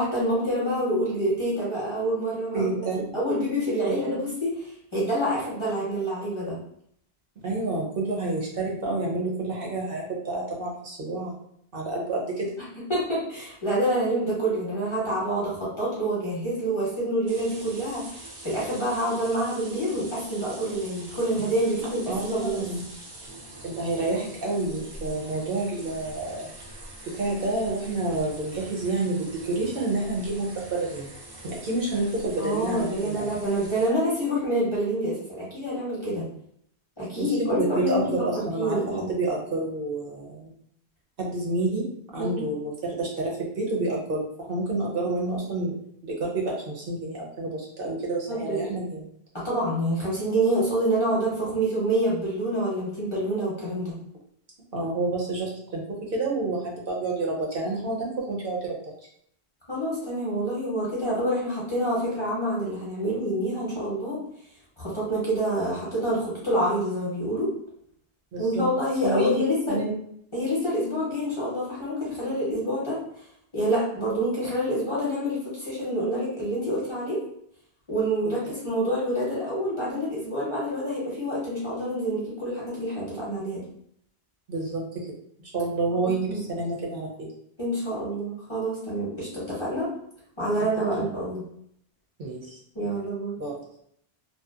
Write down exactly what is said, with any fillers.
حتى لمامتي انا بقى ونقول تيتا بقى اول مره بقى تيتا. اول بيبي في العيله ده، بصي هيدلع اخر دلع من اللعيبه ده. ايوه كله هيشترك بقى ويعمل له كل حاجه، هياخد بقى طبعا في الصباع على قلبه قد كده. لا ده انا اليوم ده كله ان انا هتعب واقعد اخطط له واجهز له واسيب له الليله دي كلها، في الاخر بقى هقعد انا معاها بالليل ونقسم بقى كل كل الهدايا اللي فيه نقسمها اه بالليل. اللي هيريحك قوي في موضوع ال- بتاع ده، واحنا بنجهز يعني بالديكوريشن ان احنا نجيبه في بلدنا، يعني اكيد مش هنطلب البلالين اه لا لا عندنا. لا، ده انا ده انا ناسي نروح من البلالين دي اساسا، اكيد هنعمل كده، اكيد بصي كل هو واحد بيجي بيأجر يفكر اصلا، انا فيها. عارفه حد اه بيأجره، حد زميلي عنده مم. المفتاح ده اشتراه في البيت وبيأجره، فاحنا ممكن نأجره منه اصلا. الإيجار بيبقى بخمسين جنيه أو حاجة بسيطة أوي كده، بس طب هيريحنا جامد. اه طبعا يعني خمسين جنيه قصاد ان انا اقعد انفخ مية و100 ببالونه ولا ميتين بالونه والكلام ده. اه هو بس جاست بتنفخي كده وحد بقى بيقعد يربط، يعني أنا هقعد أنفخ وأنتي اقعدي ربطي. خلاص تمام والله، هو كده يعتبر احنا حطينا فكره عامه عن اللي هنعمله يوميها ان شاء الله، خططنا كده، حطينا الخطوط العريضه زي ما بيقولوا، وان شاء الله بالظبط. هي اول هي لسه هن... هي لسه الاسبوع الجاي ان شاء الله، فاحنا ممكن خلال الاسبوع ده، يا لا برضو ممكن خلال الاسبوع ده نعمل الفوتو سيشن اللي قلنا لك اللي انت قلتي عليه، ونركز في موضوع الولاده الاول، بعدين الاسبوع اللي بعد الولاده هيبقى فيه وقت ان شاء الله ننزل نجيب كل الحاجات اللي احنا اتفقنا عليها دي. بالظبط كده، إن شاء الله هو يجي مم. بالسلامة كده على خير. ان شاء الله خلاص تمام قشطه اتفقنا، وعلى انا بقى ان اتفقنا. شاء الله. ماشي. يلا باي. باي.